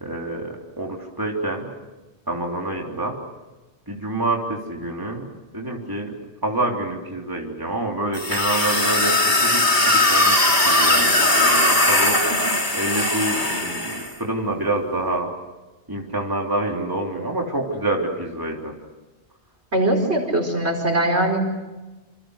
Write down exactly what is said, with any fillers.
e, oruçtayken Ramazan ayında bir cumartesi günü dedim ki pazar günü pizza yiyeceğim ama böyle kenarları böyle küçük küçük fırınla biraz daha imkanlar dahilinde olmuyor ama çok güzel bir pizzaydı. Ay nasıl yapıyorsun mesela? Yani